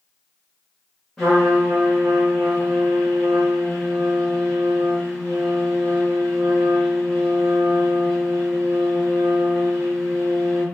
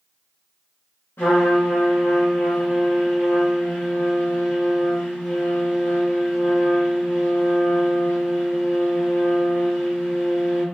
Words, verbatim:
(no speech)